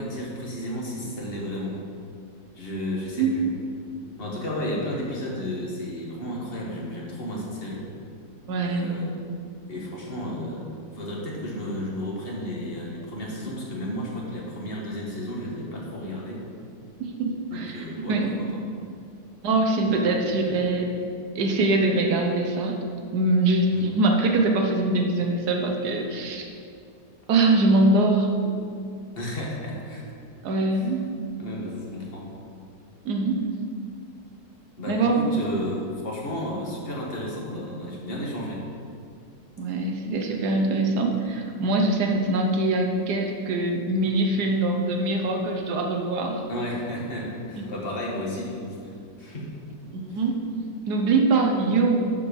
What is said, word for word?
dire précisément si ça l'est vraiment. Je je sais plus. En tout cas, ouais, il y a plein d'épisodes, heu, c'est vraiment incroyable. J'aime j'aime trop moi cette série et Ouais. heu et franchement, heu, faudrait peut-être que je me je me reprenne les, heu, les premières saisons parce que même moi, je crois que la première deuxième saison, je les ai pas trop regardées donc heu, ouais, Oui. pourquoi pas. Moi aussi, peut-être, je vais essayer de regarder ça. Hum, Je dis, malgré que c'est pas facile de visionner ça parce que ah, je m'endors. Ouais. Ouais, bah, ça se comprend. Mhm. Bah, Mais écoute, bon, heu, franchement, heu, super intéressant, on a on a bien échangé. ouais, c'était super intéressant. Moi, je sais maintenant qu'il y a quelques mini-films de Miro que je dois revoir. Ouais. Bah, pareil, moi aussi. Mhm. N'oublie pas, You.